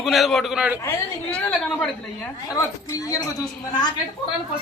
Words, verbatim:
పట్టుకున్నాడు కనపడుతున్నాయ్యా తర్వాత క్లియర్ గా చూసుకున్నా నాకైతే